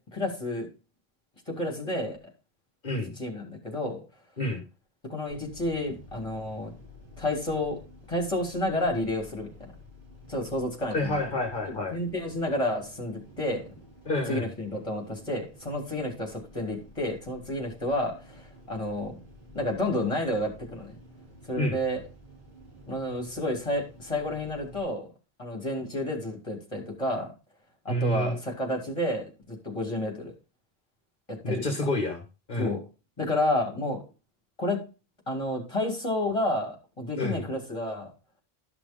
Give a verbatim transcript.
クラス一クラスでいちチームなんだけど、うん、このいちチームあの体操体操をしながらリレーをするみたいな、ちょっと想像つかないけど、はいはいはいはい、運転をしながら進んでって、うん、次の人にバトンを渡して、その次の人は側転で行って、その次の人はあのなんかどんどん難易度が上がっていくのね。それで、うん、あのすごいさい最後らへんになるとあの前中でずっとやってたりとか、あとは逆立ちでずっとごじゅうメートルやったりとか。めっちゃすごいやん。うん、そうだからもうこれあの体操ができないクラスが